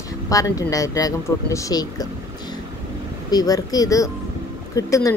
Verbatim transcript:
പറഞ്ഞിട്ടുണ്ടായിരുന്നു dragon ഫ്രൂട്ടിൻ്റെ shake. അപ്പോൾ ഇവർക്ക് ഇത് കിട്ടുന്നുണ്ട്.